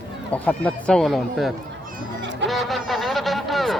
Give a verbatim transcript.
Pakat na sa walon per.